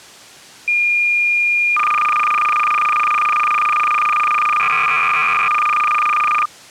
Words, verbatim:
(no speech)